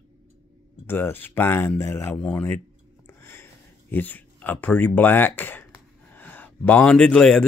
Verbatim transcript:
the spine that I wanted. It's a pretty black bonded leather.